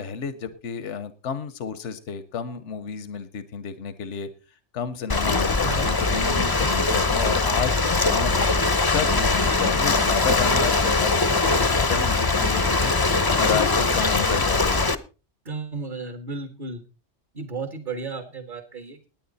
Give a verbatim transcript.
पहले जबकि अ, कम सोर्सेज़ थे, कम मूवीज़ मिलती थीं देखने के लिए, कम सिनेमा मिलता था, कभी-कभी मूवी का फ्यूचर था और आज जहाँ सब मूवीज़ बहुत ज़्यादा बनने लग गए हैं, जितनी जितनी मूवीज़ हैं, हमारा आजकल कम होता जा रही है। कम होता जा रहा है, बिल्कुल। ये बहुत ही बढ़िया आपने बात कही है।